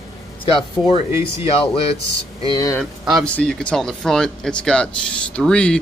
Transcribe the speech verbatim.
It's got four A C outlets, and obviously you can tell on the front, it's got three